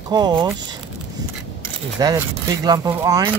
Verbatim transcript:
Of course, is that a big lump of iron?